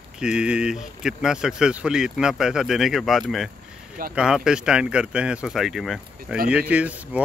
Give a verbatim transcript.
कि कितना सक्सेसफुली इतना पैसा देने के बाद में कहाँ पे स्टैंड करते हैं सोसाइटी में। ये चीज़